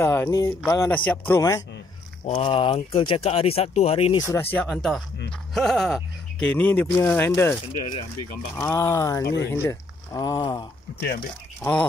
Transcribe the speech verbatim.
Ha, ni barang dah siap krom eh. Hmm. Wah, uncle cakap hari Sabtu, hari ni sudah siap hantar. Hmm. Okey, ni dia punya handle. Handle dia ambil gambar. Ah, ni handle. Ah. Okey, ambil. Ah.